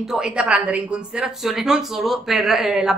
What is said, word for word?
è da prendere in considerazione non solo per eh, la